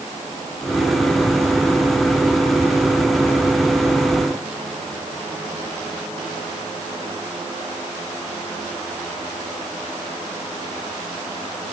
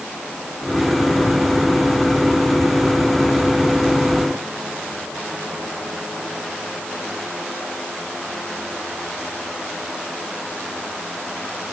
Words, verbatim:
(no speech)